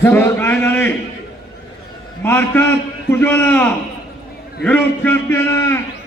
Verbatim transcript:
काय झाले markup Ujjwala Europe champion